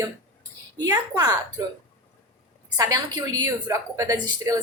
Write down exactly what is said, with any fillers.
E a quatro, sabendo que o livro A Culpa é das Estrelas